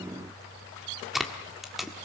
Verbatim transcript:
(no speech)